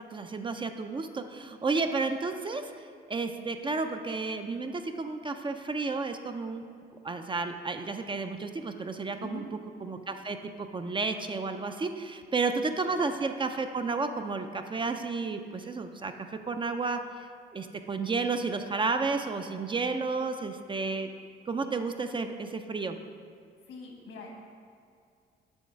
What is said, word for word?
pues, haciendo así a tu gusto. Oye, pero entonces, este, claro, porque mi mente así como un café frío es como un, o sea, hay- ya sé que hay de muchos tipos, pero sería como un poco como café tipo con leche o algo así. Pero tú te tomas así el café con agua, como el café así, pues eso, o sea, café con agua, este, con hielos y los jarabes o sin hielos, este, ¿cómo te gusta ese, ese frío? Sí, mira,